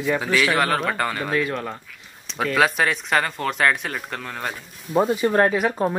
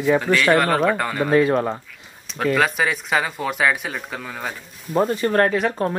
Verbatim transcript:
Jaipur style में होगा, बंदेज वाला। और प्लस सर इसके साथ में फोर साइड से लटकन होने वाले हैं। बहुत अच्छी वैरायटी है सर।